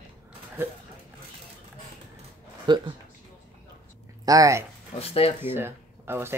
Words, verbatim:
Alright. We'll stay up here. So, I will stay